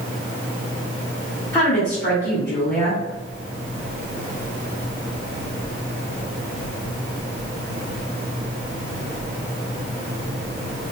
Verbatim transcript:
How did it strike you, Julia?